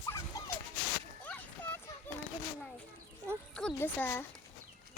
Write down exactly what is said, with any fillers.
Ang good na sa